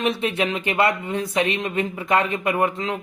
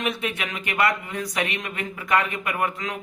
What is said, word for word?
मिलते जन्म के बाद विभिन्न शरीर में विभिन्न प्रकार के परिवर्तनों